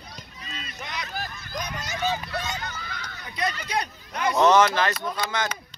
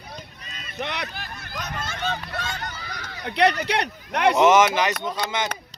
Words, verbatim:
Again, again. Nice. Oh, nice, Muhammad.